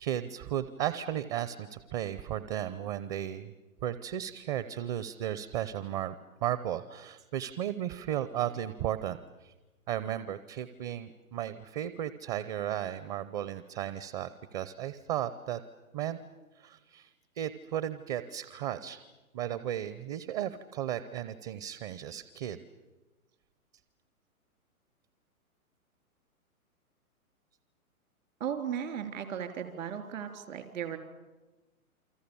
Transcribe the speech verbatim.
Kids would actually ask me to play for them when they were too scared to lose their special mar- marble, which made me feel oddly important. I remember keeping my favorite tiger eye marble in a tiny sock because I thought that meant it wouldn't get scratched. By the way, did you ever collect anything strange as a kid? Oh man, I collected bottle caps like they were